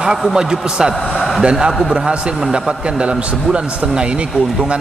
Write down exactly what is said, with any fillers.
Aku maju pesat dan aku berhasil mendapatkan dalam sebulan setengah ini keuntungan